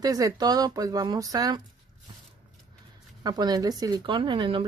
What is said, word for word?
Antes de todo, pues vamos a, a ponerle silicón en el nombre